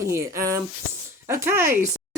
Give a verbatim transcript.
here. Um, okay. So